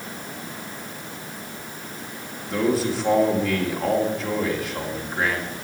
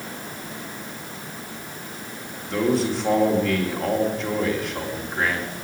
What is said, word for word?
Those who follow me, all joy shall be granted.